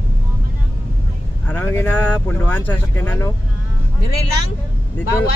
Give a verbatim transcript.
Ano ang ginapunduan sa sakyanan no? Dire lang. Dito